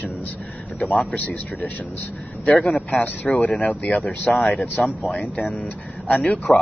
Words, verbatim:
or democracy's traditions, they're going to pass through it and out the other side at some point, and a new crop